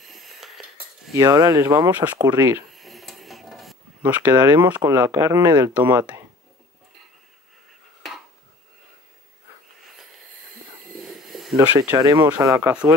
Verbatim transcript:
Y ahora les vamos a escurrir. Nos quedaremos con la carne del tomate. Los echaremos a la cazuela.